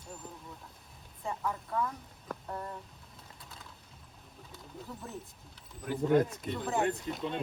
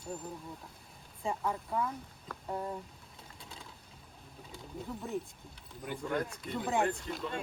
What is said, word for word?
Горгота. Це аркан е, Зубрицький. Зубрицький. Зубрицький.